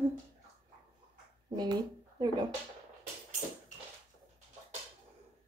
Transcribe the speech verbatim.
Maybe. There we go.